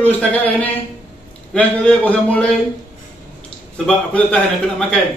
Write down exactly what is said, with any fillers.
Terus tak ini, yang kalian kau semua lagi, sebab aku tak tahan nak makan.